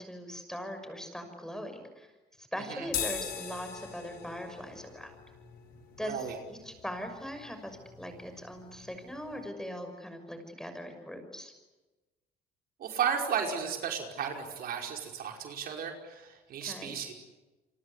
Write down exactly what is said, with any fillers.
to start or stop glowing, especially if there's lots of other fireflies around. Does Right. each firefly have a, like its own signal, or do they all kind of blink together in groups? Well, fireflies use a special pattern of flashes to talk to each other, and each Okay. species